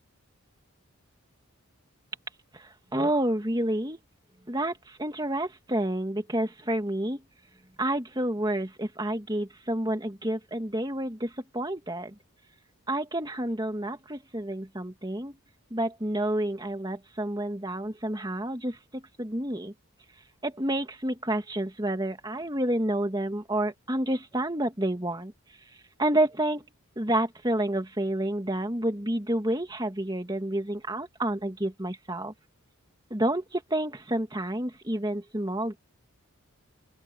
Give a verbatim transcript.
Oh, really? That's interesting because for me, I'd feel worse if I gave someone a gift and they were disappointed. I can handle not receiving something, but knowing I let someone down somehow just sticks with me. It makes me question whether I really know them or understand what they want. And I think that feeling of failing them would be the way heavier than missing out on a gift myself. Don't you think sometimes even small